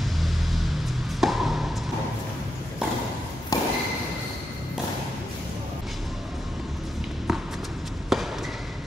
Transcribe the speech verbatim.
(no speech)